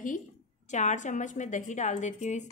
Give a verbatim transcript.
दही, चार चम्मच में दही डाल देती हूँ।